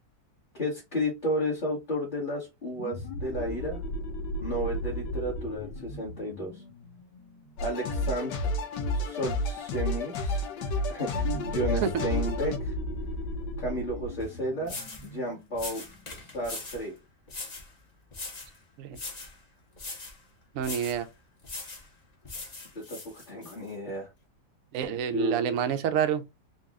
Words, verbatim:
¿Qué escritor es autor de Las uvas de la ira? Nobel de Literatura del sesenta y dos. Alexander Solzhenitsyn, John Steinbeck, Camilo José Cela, Jean-Paul Sartre. No, ni idea. Yo tampoco tengo ni idea. El, el alemán es raro.